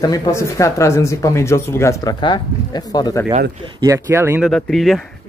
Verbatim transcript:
Também pra você ficar trazendo os equipamentos de outros lugares pra cá, é foda, tá ligado? E aqui é a lenda da trilha